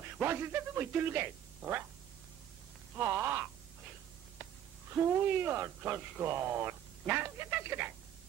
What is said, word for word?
わしだとも言ってるかい。あれはあ、そういや確か。なんで確かだい。